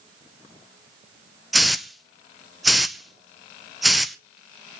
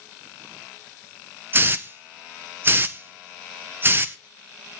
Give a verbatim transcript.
(no speech)